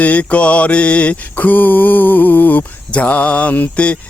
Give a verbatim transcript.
করে খুব জানতে